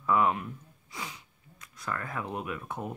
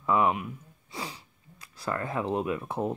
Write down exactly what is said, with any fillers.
Um, sorry, I have a little bit of a cold.